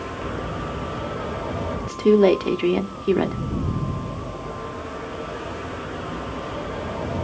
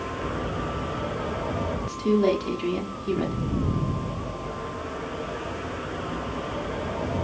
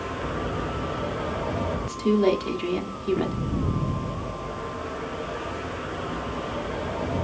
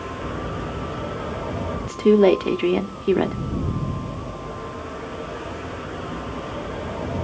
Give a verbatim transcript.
It's too late, Adrian, he read.